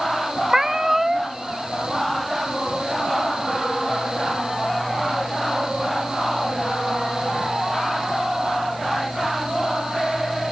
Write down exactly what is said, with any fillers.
(no speech)